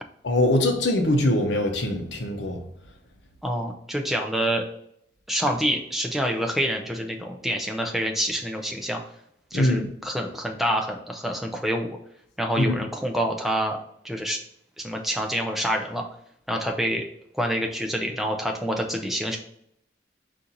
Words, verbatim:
哦，我这这一部剧我没有听听过。哦，就讲的上帝实际上有个黑人，就是那种典型的黑人骑士那种形象，就是嗯很很大很很很魁梧，然后有人嗯控告他就是什么强奸或者杀人了，然后他被关在一个局子里，然后他通过他自己行